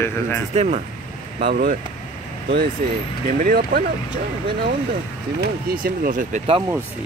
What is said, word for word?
sí, sí, el sí. sistema. Va, brother. Entonces, eh, bienvenido a Pana, buena onda. Sí, bueno, aquí siempre nos respetamos. Y